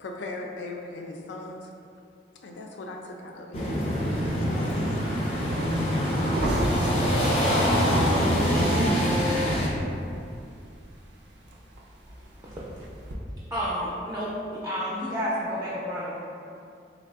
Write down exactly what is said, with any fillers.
prepared Avery and his sons, and that's what I took out of it. Um, no, um, you guys go back and run.